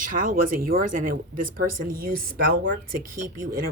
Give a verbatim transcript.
child wasn't yours and it, this person used spell work to keep you in a